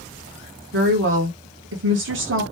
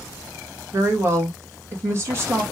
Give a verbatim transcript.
Very well. If Mister Stock